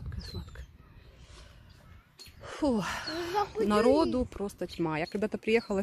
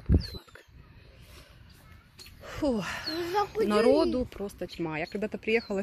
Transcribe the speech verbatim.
Такая сладкая. Фу, народу просто тьма. Я когда-то приехала